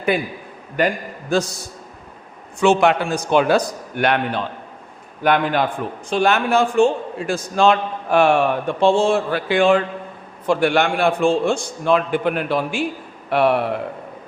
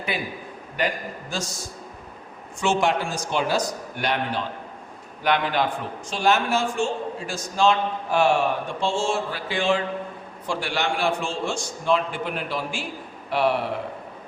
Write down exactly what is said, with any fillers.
ten, then this flow pattern is called as laminar, laminar flow. So laminar flow, it is not, uh, the power required for the laminar flow is not dependent on the uh,